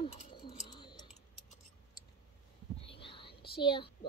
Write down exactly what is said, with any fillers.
See ya.